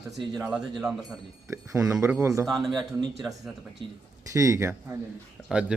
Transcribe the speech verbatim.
ਤਹਿਸੀਲ ਜਲਾਲਾ ਤੇ ਜ਼ਿਲ੍ਹਾ ਅੰਮ੍ਰਿਤਸਰ ਜੀ। ਤੇ ਫੋਨ ਨੰਬਰ ਬੋਲ ਦਿਓ। ਸਤਾਨਵੇਂ ਅੱਠ ਉੱਨੀ ਚੁਰਾਸੀ ਸੱਤ ਪੱਚੀ ਜੀ। ਠੀਕ ਹੈ। ਹਾਂਜੀ ਅੱਜ